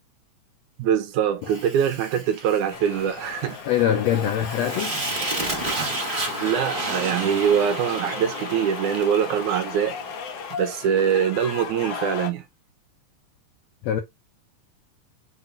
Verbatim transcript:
بالظبط، انت كده مش محتاج تتفرج على الفيلم بقى. ايه ده بجد عامل حرقته؟ لا، يعني هو طبعا احداث كتير لان بقول لك اربع اجزاء، بس آه، ده المضمون فعلا يعني.